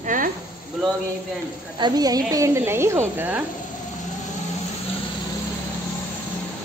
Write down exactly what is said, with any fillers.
Blog यहीं पे and, अभी यहीं पे एंड नहीं होगा।